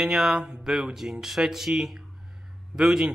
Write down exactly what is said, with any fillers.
Był dzień trzeci, był dzień